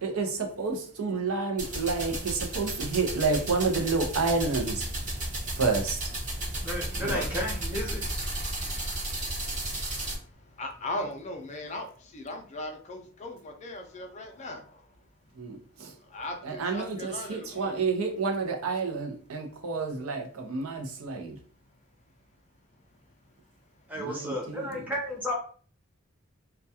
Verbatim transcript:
It's supposed to land like, it's supposed to hit like one of the little islands first. That, that ain't gang, is it? I, I don't know, man. I, shit, I'm driving coast to coast my damn self right now. Hmm. I and I know it just hits one, it hit one of the island and caused like a mudslide. Hey, what's up? That ain't gang talk.